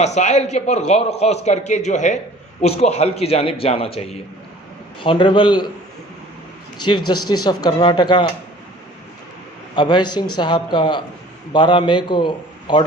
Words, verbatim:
मसाइल के ऊपर गौर व खौस करके जो है उसको हल की जानिब जाना चाहिए। Honourable chief justice of Karnataka Abhay Singh साहब का बारह मई को